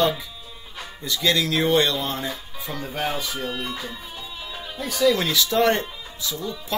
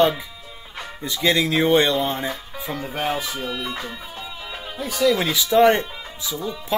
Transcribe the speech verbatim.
plug is getting the oil on it from the valve seal leaking. Like I say, when you start it, it's a little